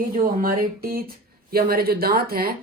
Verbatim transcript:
जो हमारे टीथ या हमारे जो दांत हैं